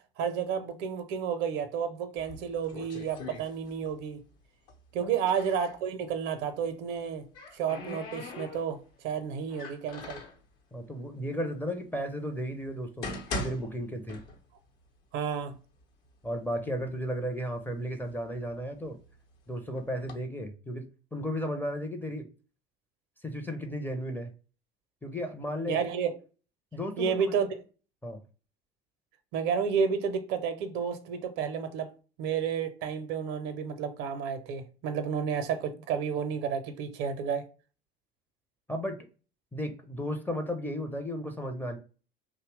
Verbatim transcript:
हर जगह booking booking हो गई है, तो अब वो कैंसिल होगी या पता नहीं नहीं होगी। क्योंकि आज रात को ही निकलना था, तो इतने शॉर्ट नोटिस में तो शायद नहीं होगी कैंसिल। हाँ तो वो ये कर सकता ना कि पैसे तो दे ही दिए दोस्तों को तेरी बुकिंग के थे। हाँ और बाकी अगर तुझे लग रहा है कि हाँ फैमिली के साथ जाना ही जाना है, तो दोस्तों को पैसे दे के, क्योंकि उनको भी समझ में आना चाहिए कि तेरी सिचुएशन कितनी जेन्युइन है। क्योंकि मान ले यार, ये दोस्तों ये को भी तो दि- हाँ मैं कह रहा हूँ ये भी तो दिक्कत है कि दोस्त भी तो पहले मतलब मेरे टाइम पे उन्होंने भी मतलब काम आए थे, मतलब उन्होंने ऐसा कुछ कभी वो नहीं करा कि पीछे हट गए। हाँ बट देख, दोस्त का मतलब यही होता है कि उनको समझ में आ